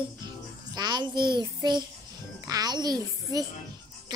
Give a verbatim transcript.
cái lì xì, cái lì xì.